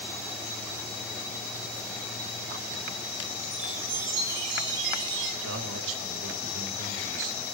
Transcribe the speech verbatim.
Tamam,